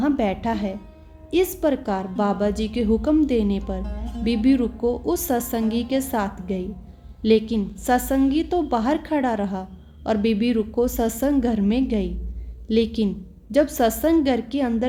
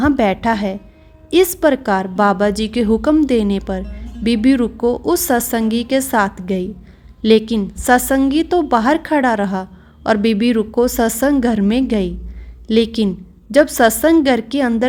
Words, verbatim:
वहाँ बैठा है। इस प्रकार बाबा जी के हुक्म देने पर बीबी रुक्को उस सत्संगी के साथ गई, लेकिन सत्संगी तो बाहर खड़ा रहा और बीबी रुक्को सत्संग घर में गई। लेकिन जब सत्संग घर के अंदर